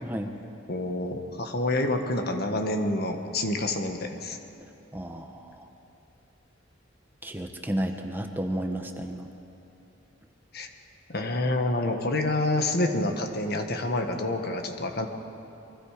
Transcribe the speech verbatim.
はい。こう、母親曰くなんか長年の積み重ねみたいです。ああ。気をつけないとなと思いました、今。うーん、でもこれが全ての家庭に当てはまるかどうかがちょっとわかん